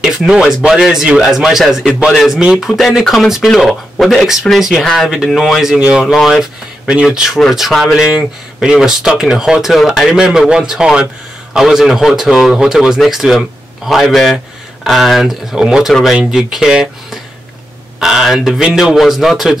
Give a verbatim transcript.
If noise bothers you as much as it bothers me, put that in the comments below. What the experience you had with the noise in your life when you were traveling, when you were stuck in a hotel. I remember one time I was in a hotel. The hotel was next to a highway and a motorway in U K, and the window was not